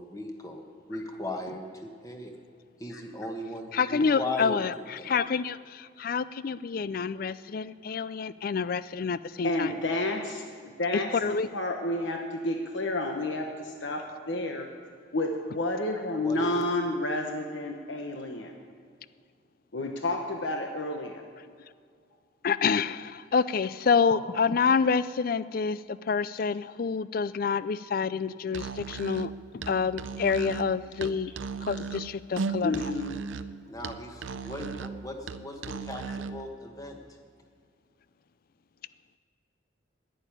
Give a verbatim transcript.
Rico required to pay. He's the only one How can you, oh, required uh, to pay. how can you, how can you be a non-resident alien and a resident at the same time? And that's, Is that's Puerto the Rico, part we have to get clear on. We have to stop there with what is a What is non-resident alien. We talked about it earlier. okay, so a non-resident is the person who does not reside in the jurisdictional um, area of the Co- District of Columbia. now? He's what, what's what's the taxable event?